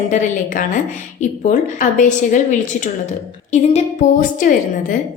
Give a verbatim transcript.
സെൻറ്ററിലേക്കാണ് ഇപ്പോൾ അപേക്ഷകൾ വിളിച്ചിട്ടുള്ളത്. ഇതിൻ്റെ പോസ്റ്റ് വരുന്നത്